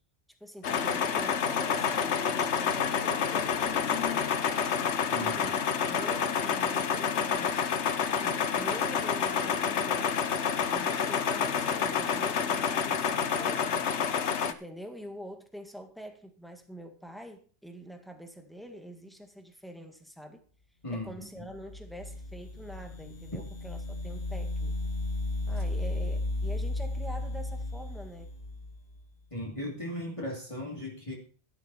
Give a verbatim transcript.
Tipo assim, entendeu? E o outro tem só o técnico, mas pro meu pai, ele na cabeça dele existe essa diferença, sabe? É como se ela Hum. não tivesse feito nada, entendeu? Porque ela só tem um técnico. Ah, é, é- e a gente é criado dessa forma, né? Sim, eu tenho a impressão de que